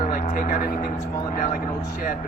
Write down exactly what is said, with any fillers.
Or like take out anything that's fallen down, like an old shed.